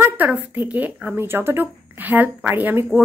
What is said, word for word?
আমার তরফ থেকে আমি যতটুকু হেল্প পারি আমি